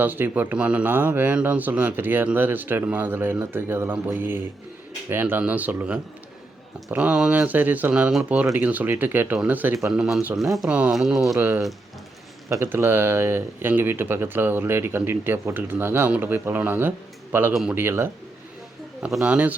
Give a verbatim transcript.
Plastic போட்டுமான்னு நான் வேண்டாம்னு சொல்லுவேன். ஃப்ரீயாக இருந்தால் ரெஸ்ட் எடுமா, அதில் என்னத்துக்கு அதெல்லாம் போய் வேண்டான்னு தான் சொல்லுவேன். அப்புறம் அவங்க சரி சில நேரங்கள் போர் அடிக்குன்னு சொல்லிவிட்டு கேட்டவுடனே சரி பண்ணுமான்னு சொன்னேன். அப்புறம் அவங்களும் ஒரு பக்கத்தில் எங்கள் வீட்டு பக்கத்தில் ஒரு லேடி கண்டினியூட்டியாக போட்டுக்கிட்டு இருந்தாங்க. அவங்கள்ட்ட போய் பழகினாங்க, பழக முடியலை. அப்போ நானே